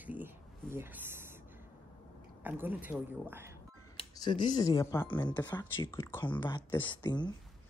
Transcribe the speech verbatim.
Yes, I'm going to tell you why. So this is the apartment. The fact you could convert this thing